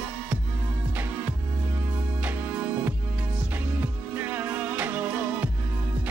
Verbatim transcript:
(no speech)